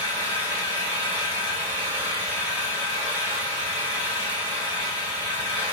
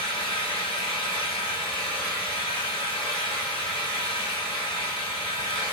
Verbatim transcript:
(no speech)